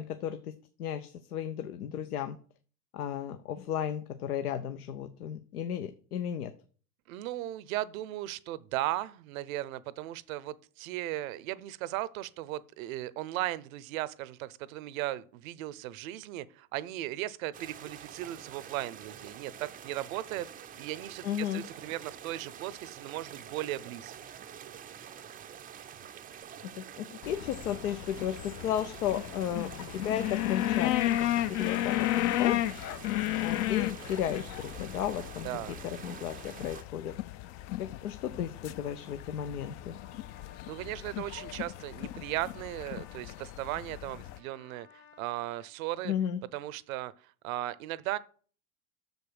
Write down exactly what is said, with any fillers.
который ты стесняешься своим дру друзьям, а, оффлайн, которые рядом живут, м, или или нет? Ну, я думаю, что да, наверно, потому что вот те я бы не сказал то, что вот, э, онлайн-друзья, скажем так, с которыми я виделся в жизни, они резко переквалифицируются в оффлайн-друзей. Нет, так не работает, и они всё-таки Мгм. остаются примерно в той же плоскости, но, может быть, более близкие. Это а какие чувства ты испытываешь? Ты сказал, что, э, у тебя это кончается с периодом от друзей, а, ты теряешь друга, да, у вас там Да. какие-то разногласия происходят. Как что ты испытываешь в эти моменты? Ну, конечно, это очень часто неприятные, то есть расставания, там определенные, а, ссоры, Мгм. потому что, а, иногда